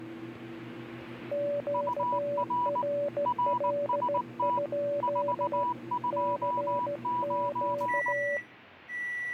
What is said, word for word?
(no speech)